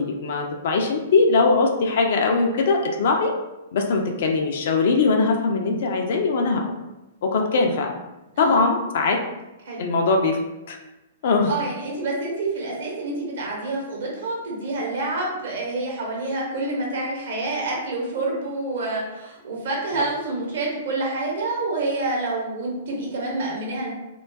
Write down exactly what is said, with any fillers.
ما تطلعيش أنتِ لو عوزتِ حاجة أوي وكده اطلعي، بس ما تتكلميش، شاوري لي وأنا هافهم اللي أنتِ عايزاني وأنا هاعمل، وقد كان فعلًا. طبعًا ساعات حلو. الموضوع بيفلت. آه. آه، يعني أنتِ بس أنتِ في الأساس إن أنتِ بتقعّديها في أوضتها، بتدّيها اللعب، آآ هي حواليها كل متاع الحياة، أكل وشرب و وفاكهة بالضبط. وساندوتشات وكل حاجة، وهي لو تبقي كمان مأمِّناها